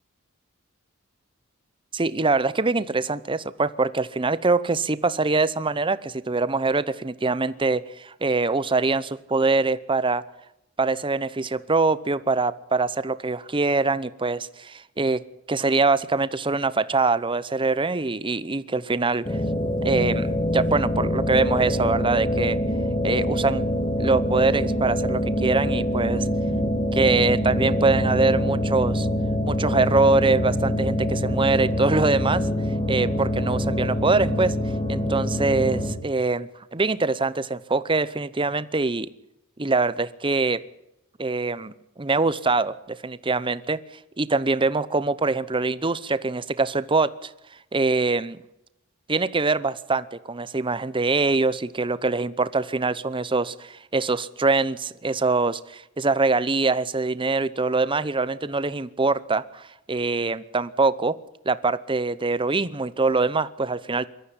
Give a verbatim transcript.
Sí, y la verdad es que es bien interesante eso, pues porque al final creo que sí pasaría de esa manera, que si tuviéramos héroes definitivamente eh, usarían sus poderes para, para ese beneficio propio, para, para hacer lo que ellos quieran y pues eh, que sería básicamente solo una fachada lo de ser héroe y, y, y que al final, eh, ya bueno, por lo que vemos eso, ¿verdad? De que eh, usan los poderes para hacer lo que quieran y pues que también pueden haber muchos, muchos errores, bastante gente que se muere y todo lo demás, eh, porque no usan bien los poderes, pues. Entonces, eh, es bien interesante ese enfoque definitivamente y, y la verdad es que eh, me ha gustado definitivamente. Y también vemos cómo, por ejemplo, la industria, que en este caso es bot, eh, tiene que ver bastante con esa imagen de ellos y que lo que les importa al final son esos, esos trends, esos, esas regalías, ese dinero y todo lo demás, y realmente no les importa eh, tampoco la parte de heroísmo y todo lo demás, pues al final